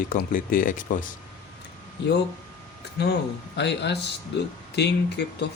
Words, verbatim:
completely exposed. Yo, no, I asked the thing kept off